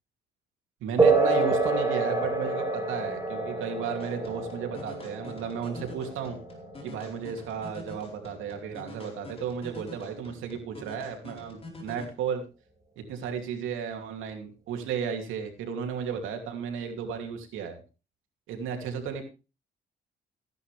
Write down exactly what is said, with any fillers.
मैंने इतना यूज़ तो नहीं किया है बट मुझे को पता है, क्योंकि कई बार मेरे दोस्त मुझे बताते हैं, मतलब मैं उनसे पूछता हूँ कि भाई मुझे इसका जवाब बता दे या फिर आंसर बता दे, तो वो मुझे बोलते हैं भाई तू मुझसे क्यों पूछ रहा है, अपना नेट खोल, इतनी सारी चीज़ें हैं ऑनलाइन, पूछ ले एआई से। फिर उन्होंने मुझे बताया, तब मैंने एक दो बार यूज़ किया है। इतने अच्छे से तो नहीं।